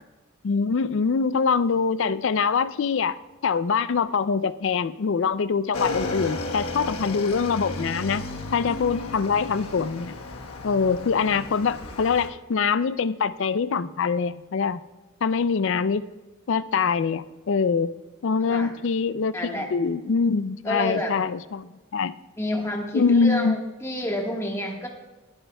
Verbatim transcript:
อืมอืมก็ลองดูแต่แต่นะว่าที่อ่ะแถวบ้านเราปอคงจะแพงหนูลองไปดูจังหวัดอื่นๆแต่ข้อสำคัญดูเรื่องระบบน้ำนะถ้าจะพูดทำไร่ทำสวนเนี่ยเออคืออนาคตแบบเขาเรียกว่าอะไรน้ำนี่เป็นปัจจัยที่สำคัญเลยเขาจะถ้าไม่มีน้ำนี่ก็ตายเลยอ่ะเออต้องเรื่องค่ะที่เลือกนั่นแหละที่ดีๆอืมใช่ก็เลยแบบใช่ใช่ใช่มีความคิอืดเรื่องมที่อะไรพวกนี้ไงก็